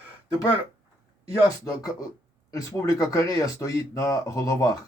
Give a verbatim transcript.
Тепер ясно, Республіка Корея стоїть на головах